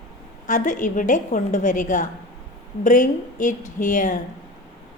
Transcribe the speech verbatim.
അത് ഇവിടെ കൊണ്ടുവരിക. Bring it here.